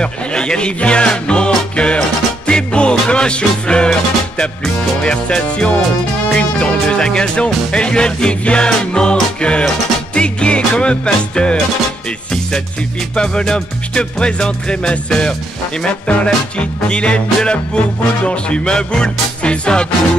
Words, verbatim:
Yannick, viens mon cœur, t'es beau comme un chou-fleur, t'as plus de conversation qu'une tondeuse à gazon. Elle lui a dit viens mon cœur, t'es gai comme un pasteur, et si ça ne suffit pas bonhomme, je te présenterai ma sœur. Et maintenant la petite Guylaine, je la bourboule dont je suis ma boule, c'est sa boule.